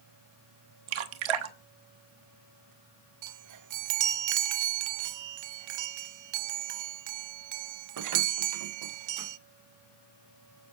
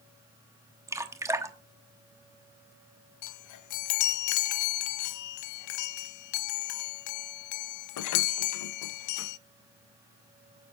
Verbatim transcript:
(no speech)